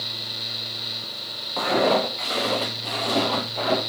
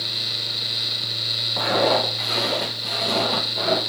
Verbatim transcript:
(no speech)